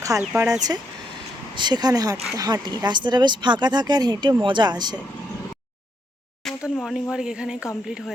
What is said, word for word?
খালপাড় আছে, সেখানে হাঁটতে হাঁটি। রাস্তাটা বেশ ফাঁকা থাকে আর হেঁটে মজা আসে। মতন মর্নিং ওয়ার্ক এখানে কমপ্লিট হয়ে